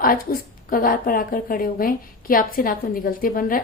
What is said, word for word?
आज उस कगार पर आकर खड़े हो गए कि आपसे ना तो निगलते बन रहा है